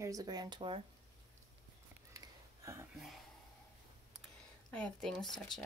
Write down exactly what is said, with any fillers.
Here's a grand tour. Um, I have things such